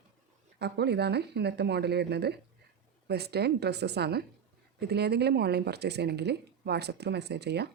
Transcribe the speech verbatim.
അപ്പോൾ ഇതാണ് ഇന്നത്തെ മോഡൽ വരുന്നത്. വെസ്റ്റേൺ ഡ്രസ്സസ് ആണ്. ഇതിലേതെങ്കിലും ഓൺലൈൻ പർച്ചേസ് ചെയ്യണമെങ്കിൽ വാട്സപ്പിൽ മെസ്സേജ് ചെയ്യുക.